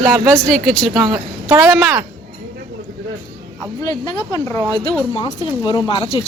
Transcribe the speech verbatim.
Lovers டேக்கு வச்சுருக்காங்க. தொடாதம்மா, அவ்வளோ இதுதாங்க பண்ணுறோம். இது ஒரு மாதத்துக்கு எனக்கு வரும் அரைச்சி வச்சு.